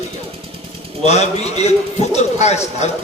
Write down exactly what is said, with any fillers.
वह भी एक पुत्र था इस धरती